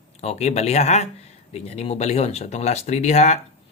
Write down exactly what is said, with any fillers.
Okay, baliha ha. Di niya nimo balihon. So itong last three diha,